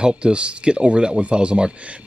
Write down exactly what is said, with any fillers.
help this get over that one thousand mark.